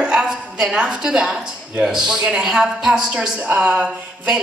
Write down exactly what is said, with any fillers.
After, then after that, yes, we're going to have Pastors uh,